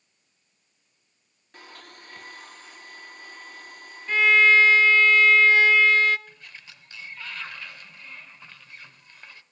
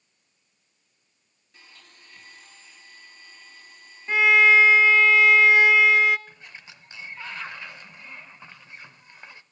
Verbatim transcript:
(no speech)